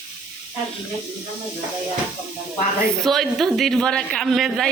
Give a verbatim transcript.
চোদ্দ দিন পরে কামে যাই